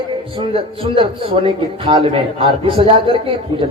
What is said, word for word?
सुंदर सुंदर सोने की थाल में आरती सजा करके पूजन